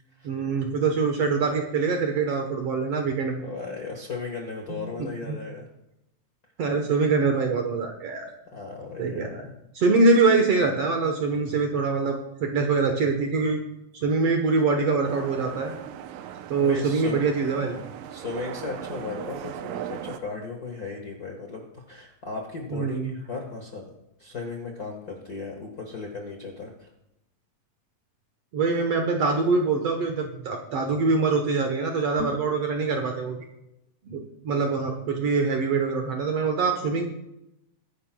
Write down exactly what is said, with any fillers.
हुँ, फिर तो शु शेड्यूल आके खेलेगा क्रिकेट और फुटबॉल है ना वीकेंड में। यार स्विमिंग करने में तो और मजा ही आ जाएगा। अरे स्विमिंग करने में भाई बहुत मजा आता है यार। हाँ सही वही कह रहा है। यार। स्विमिंग से भी भाई सही रहता है, मतलब स्विमिंग से भी थोड़ा मतलब फिटनेस वगैरह अच्छी रहती है, क्योंकि स्विमिंग में भी पूरी बॉडी का वर्कआउट हो जाता है। तो भाई स्विमिंग भी बढ़िया चीज़ है भाई। स्विमिंग से अच्छा मेरे पास फिटनेस से अच्छा कार्डियो कोई है ही नहीं भाई, मतलब आपकी बॉडी की हुँ। हर मसल स्विमिंग में काम करती है ऊपर से लेकर नीचे तक। वही मैं मैं अपने दादू को भी बोलता हूँ कि जब अब दादू की भी उम्र होती जा रही है ना, तो ज़्यादा वर्कआउट वगैरह नहीं कर पाते वो भी। मतलब हाँ, कुछ भी हेवी वेट वगैरह उठाना है, तो मैं बोलता हूँ आप स्विमिंग